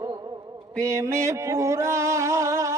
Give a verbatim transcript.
প্রেমে পুরা